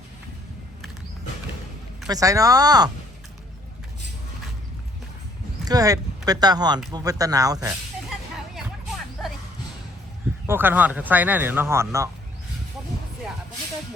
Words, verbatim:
ไปใส่เนาะก็เห็ดเป็นตาห่อนเป็นตาหนาวแท้เป็นตาหนาวอย่างมันห่อนตัวดิพวกคันห่อนใส่แน่เนี่ยเนาะห่อนเนาะ